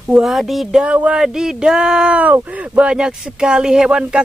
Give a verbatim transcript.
Wadidaw, wadidaw, banyak sekali hewan kaki